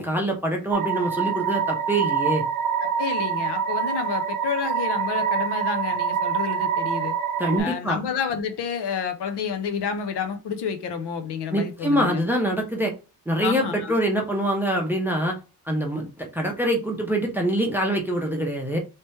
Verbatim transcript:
கால்ல படட்டும் அப்படின்னு நம்ம சொல்லிக் குடுத்ததுல தப்பே இல்லையே! தப்பே இல்லைங்க. அப்ப வந்து நம்ம பெற்றோராகிய நம்ம கடமை தாங்க. நீங்க சொல்றதுலருந்து தெரியுது. அ கண்டிப்பா. நம்ம தான் வந்துட்டு அ குழந்தைய வந்து விடாம, விடாம புடிச்சு வைக்கிறோமோ! அப்படிங்கிற மாரி நிச்சயமா. தோணுதுங்க. அதுதான் நடக்குதே. நெறைய ஆஹா. பெற்றோர் என்ன பண்ணுவாங்க அப்டின்னா, அந்த ம த கடற்கரைக்கு கூட்டு போயிட்டு தண்ணிலயும் கால வைக்க விடுறது கிடையாது.